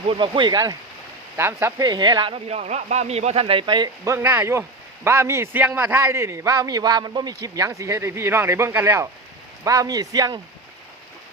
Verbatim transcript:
พูดมาคุยกันตามซับเพเหละเนาะพี่น้องเนาะบ้ามีเพราะท่านใดไปเบื้องหน้าอยู่บ้ามีเสียงมาท้ายดินี่บ้ามีว่ามันบ่มีคลิปหยังสิให้ได้พี่น้องได้เบิ่งกันแล้วบ้ามีเสียง